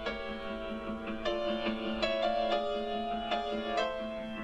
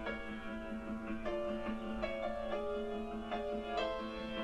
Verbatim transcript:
(no speech)